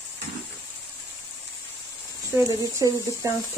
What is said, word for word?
Şöyle bir çevirdikten